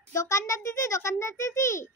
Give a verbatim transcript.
দোকানদার দিদি দোকানদার দিদি